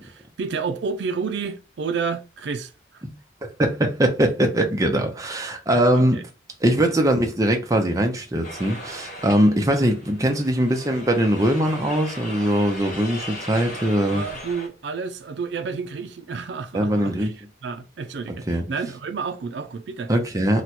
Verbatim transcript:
Bitte, ob Opi, Rudi oder Chris. Genau. Ähm, Okay. Ich würde sogar mich direkt quasi reinstürzen. Ähm, ich weiß nicht, kennst du dich ein bisschen bei den Römern aus? Also so, so römische Zeit, äh, Du alles, du eher bei den Griechen. äh, bei den Griechen? Okay, na, entschuldige. Okay. Nein, Römer auch gut, auch gut, bitte. Okay.